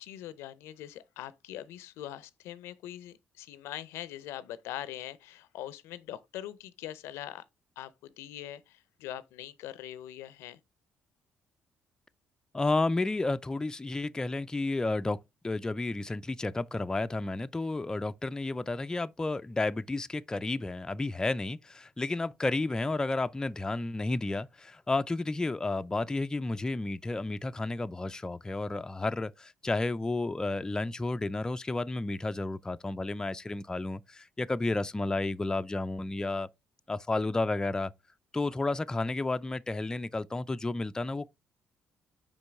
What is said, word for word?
चीज़ हो जानी है, जैसे आपकी अभी स्वास्थ्य में कोई सी सीमाएँ हैं जैसे आप बता रहे हैं, और उसमें डॉक्टरों की क्या सलाह आ आपको दी है, जो आप नहीं कर रहे हो या हैं? अ, मेरी अ, थोड़ी-सी ये कह लें कि अ, डॉक जो अभी रिसेंटली चेकअप करवाया था मैंने, तो अ, डॉक्टर ने ये बताया था कि आप डायबिटीज़ के करीब हैं, अभी है नहीं, लेकिन आप करीब हैं, और अगर आपने ध्यान नहीं दिया अ, क्योंकि देखिए अ, बात ये है कि मुझे मीठे मीठा खाने का बहुत शौक है, और हर चाहे वो अ, लंच हो, डिनर हो, उसके बाद मैं मीठा ज़रूर खाता हूँ, भले मैं आइसक्रीम खा लूँ या कभी रसमलाई, गुलाब जामुन या अ, फालूदा वगैरह। तो थोड़ा-सा खाने के बाद मैं टहलने निकलता हूँ, तो जो मिलता है ना वो